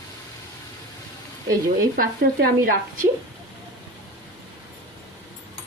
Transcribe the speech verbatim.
এই যে এই পাত্রতে আমি রাখছি।